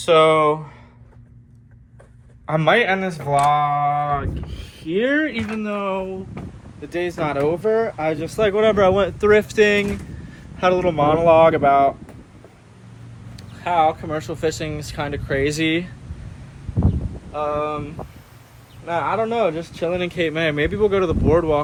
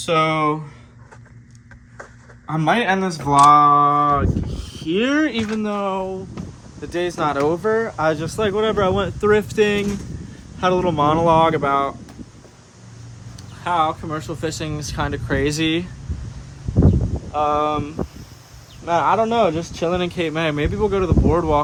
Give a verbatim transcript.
So I might end this vlog here, even though the day's not over. I just like whatever. I went thrifting, had a little monologue about how commercial fishing is kind of crazy. Um, man, I don't know, just chilling in Cape May. Maybe we'll go to the boardwalk